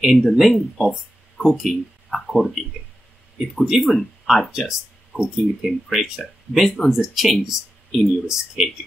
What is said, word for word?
and the length of cooking accordingly. It could even adjust cooking temperature based on the changes in your schedule.